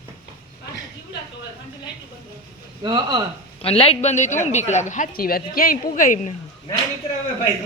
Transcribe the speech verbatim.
અને લાઈટ બંધ હોય તો હું બીક લાગે. સાચી વાત, ક્યાંય પુગાય ને.